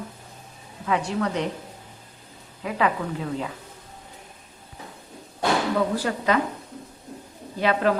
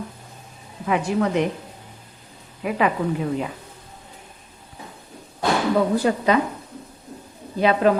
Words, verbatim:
भाजीमध्ये हे टाकून घेऊया. बघू शकता याप्रमाणे